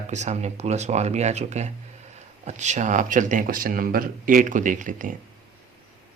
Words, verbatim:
आपके सामने पूरा सवाल भी आ चुका है। अच्छा, आप चलते हैं क्वेश्चन नंबर एट को देख लेते हैं।